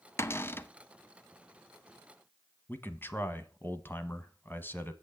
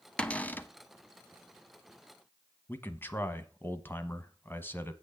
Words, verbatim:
We could try, old-timer, I said